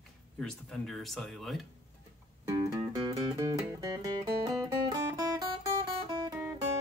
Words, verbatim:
Here's the Fender Celluloid.